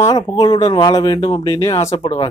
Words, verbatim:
புகழுடன் வாழ வேண்டும் அப்படின்னே ஆசைப்படுவாங்க.